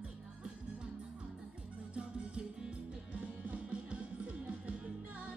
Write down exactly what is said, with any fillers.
(no speech)